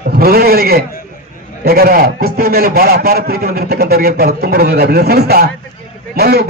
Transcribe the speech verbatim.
ಹೃದಯಗಳಿಗೆ ಯಾಕಂದ್ರೆ ಕುಸ್ತಿ ಮೇಲೆ ಬಹಳ ಅಪಾರ ಪ್ರೀತಿ ಹೊಂದಿರತಕ್ಕಂಥವ್ರಿಗೆ ತುಂಬ ಹೃದಯ ಸಲ್ಲಿಸ್ತಾ ಮಲ್ಲು